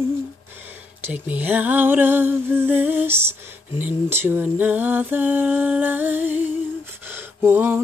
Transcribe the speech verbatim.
Take me out of this and into another life. Won't